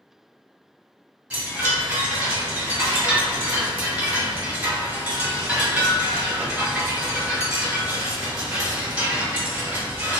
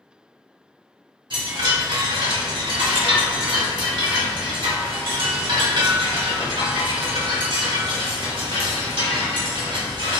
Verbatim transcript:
(no speech)